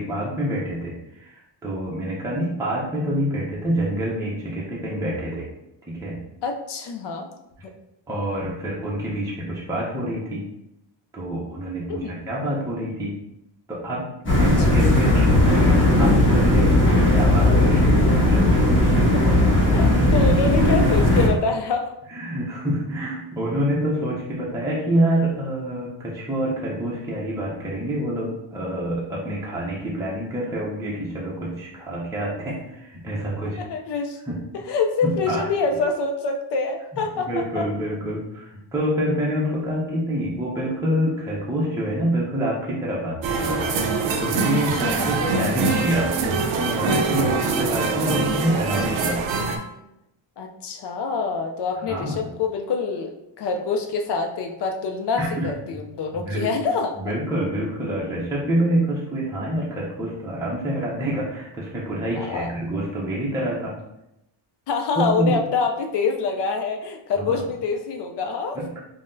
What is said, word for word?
Park में बैठे थे। तो मैंने कहा नहीं पार्क में तो नहीं बैठे थे, जंगल में एक जगह पे कहीं बैठे थे, ठीक है। अच्छा। और फिर उनके बीच में कुछ बात हो रही थी, तो उन्होंने पूछा क्या बात हो रही थी, तो आप अच्छा। मेरे रिएक्शन आप बोले क्या बात हो रही तो उन्होंने क्या सोच के बताया? थी। उन्होंने तो सोच के बताया कि यार अ, कछुआ और खरगोश क्या ही बात करेंगे, वो लोग अ, अपने खाने की प्लानिंग कर रहे होंगे कि चलो कुछ खा के आते हैं, ऐसा कुछ। ऋष सिर्फ ऋषि भी हाँ, ऐसा सोच सकते हैं। बिल्कुल बिल्कुल। तो फिर मैंने उनको कहा कि नहीं, वो बिल्कुल खरगोश जो है ना बिल्कुल आपकी तरह बात करता है, उसने आपको चैलेंज किया, उन्होंने तुम्हें मुझसे कहा था और उसने हरा दिया। अच्छा, तो आपने ऋषभ हाँ, को बिल्कुल खरगोश के साथ एक बार तुलना सी कर दी उन दोनों की, है ना? बिल्कुल बिल्कुल बिल्कुल। और ऋषभ भी बड़े खुश हुए, हाँ यार खरगोश तो आराम से हरा देगा, तो उसमें बुराई क्या है, हाँ खरगोश तो मेरी तरह था। हाँ हाँ, तो उन्हें अपना आप भी तेज लगा है, खरगोश हाँ, भी तेज ही होगा, हाँ।